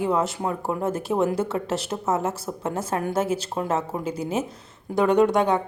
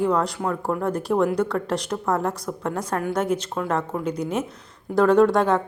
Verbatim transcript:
Wash ಮಾಡಿಕೊಂಡು ಅದಕ್ಕೆ ಒಂದು ಕಟ್ಟಷ್ಟು ಪಾಲಕ್ ಸೊಪ್ಪನ್ನು ಸಣ್ಣದಾಗಿ ಹೆಚ್ಕೊಂಡು ಹಾಕ್ಕೊಂಡಿದ್ದೀನಿ. ದೊಡ್ಡ ದೊಡ್ಡದಾಗಿ ಹಾಕ್